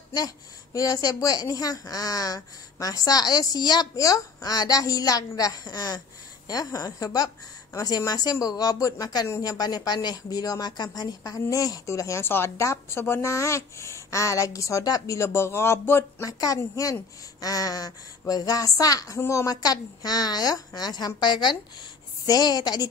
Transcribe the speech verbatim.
Nah, bila saya buat ni ha, ha masak ya siap yo. Ha, dah hilang dah. Ha, ya, sebab masing-masing berebut makan yang panas-panas. Bila makan panas-panas itulah yang sedap sebenarnya. Ha, lagi sedap bila berebut makan kan. Ha, berasak semua makan. Ha, ya. Ha, sampai kan saya tak di